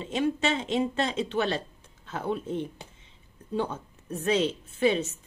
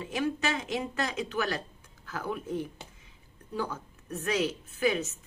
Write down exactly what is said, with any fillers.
امتى انت اتولدت هقول ايه؟ نقط the first